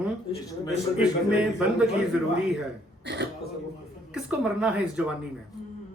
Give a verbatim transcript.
इश्क में बंदगी जरूरी है, किसको मरना है इस जवानी में।